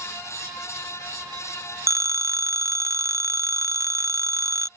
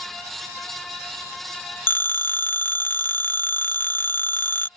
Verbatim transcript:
(no speech)